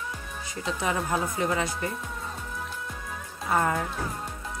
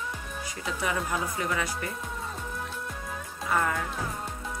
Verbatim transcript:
সেটা তো আরো ভালো ফ্লেভার আসবে। আর